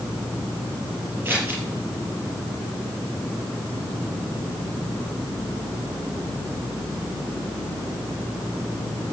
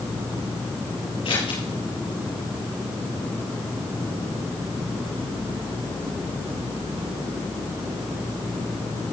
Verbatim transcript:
(no speech)